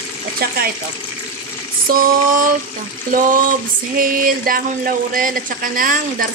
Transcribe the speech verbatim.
At saka ito. Salt, cloves, hail, dahon laurel, at saka ng